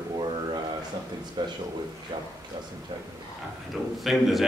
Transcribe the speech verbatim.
or uh, something special with cal calcium technique? I don't think there's